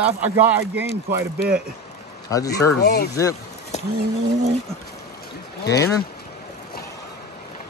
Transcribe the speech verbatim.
I got I gained quite a bit. I just heard a zip. Gaining?